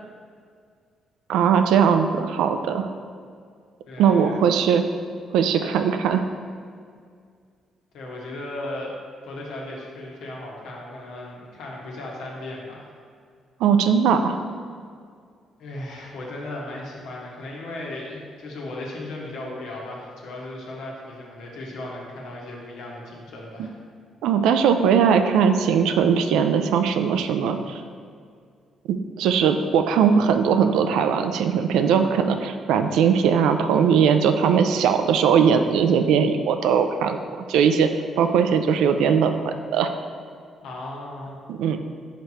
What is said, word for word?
啊，这样子，好的，那我会去会去看看。哦，真的啊。哦，但是我回来看青春片的，像什么什么，就是我看过很多很多台湾的青春片，就可能阮经天啊、彭于晏，就他们小的时候演的这些电影，我都有看过，就一些包括一些就是有点冷门的。嗯。